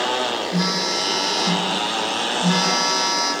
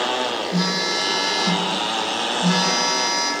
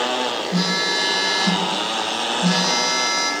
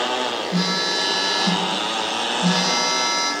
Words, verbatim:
(no speech)